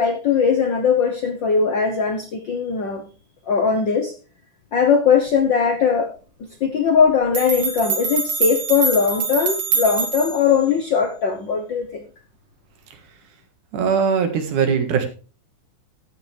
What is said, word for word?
like to raise another question for you as I'm speaking uh, on this. I have a question that uh, speaking about online income, is it safe for long term, long term, or only short term? What do you think? Uh, it is very interesting